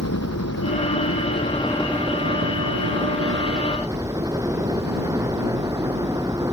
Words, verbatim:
(no speech)